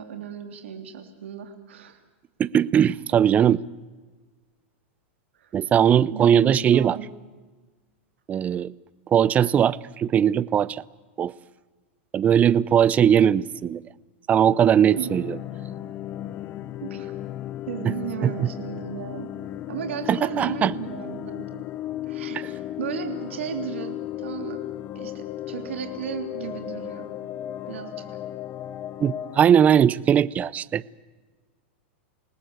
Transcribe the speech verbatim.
önemli bir şeymiş aslında. Tabii canım. Mesela onun Konya'da şeyi var. Ee, poğaçası var. Küflü peynirli poğaça. Of. Böyle bir poğaça yememişsindir yani. Sana o kadar net söylüyorum. Ama gerçekten böyle şey duruyor, tamam mı? İşte çökelekli gibi duruyor. Birazcık. Aynen aynen çökelek ya işte.